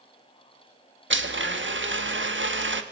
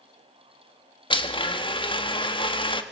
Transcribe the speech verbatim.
(no speech)